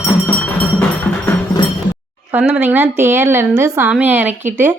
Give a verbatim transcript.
இப்போ வந்து பார்த்திங்கன்னா தேர்லேருந்து சாமியை இறக்கிட்டு